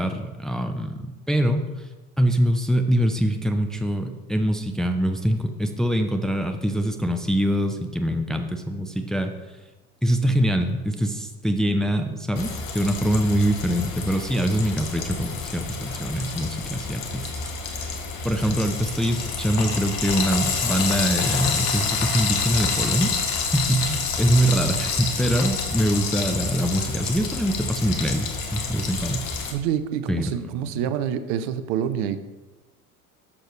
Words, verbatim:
am, pero a mí sí me gusta diversificar mucho en música. Me gusta enco- esto de encontrar artistas desconocidos y que me encante su música. Eso está genial. Este es- te llena, ¿sabes? De una forma muy diferente. Pero sí, a veces me encapricho con ciertas canciones, música, ciertas. Por ejemplo, ahorita estoy escuchando, creo que una banda eh, que es que es indígena de Polonia. Es muy rara, pero me gusta la, la música. Si quieres poner, te paso mi playlist de vez en cuando. Oye, ¿y, y cómo Pero se, cómo se llaman ello- esos de Polonia? ¿Y